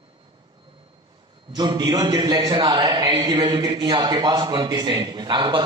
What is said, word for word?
जो Dino deflection आ रहा है, एल की वैल्यू कितनी है आपके पास ट्वेंटी सेंटीमीटर। आपको